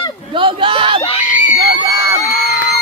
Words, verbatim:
Go, Gab! Go, Gab!